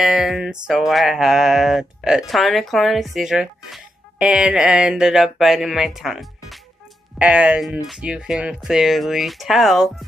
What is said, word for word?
And so I had a tonic clonic seizure, and I ended up biting my tongue. And you can clearly tell